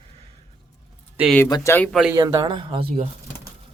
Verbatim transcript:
ਤੇ ਬੱਚਾ ਵੀ ਪਲੀ ਜਾਂਦਾ ਹਨਾ ਆ ਸੀਗਾ